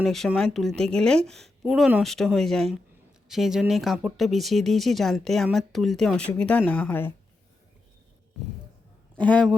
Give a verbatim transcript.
অনেক সময় তুলতে গেলে পুরো নষ্ট হয়ে যায়, সেই জন্যে কাপড়টা বিছিয়ে দিয়েছি যাতে আমার তুলতে অসুবিধা না হয়। হ্যাঁ